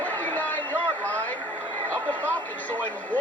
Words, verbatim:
fifty-nine yard line of the Falcons. So in one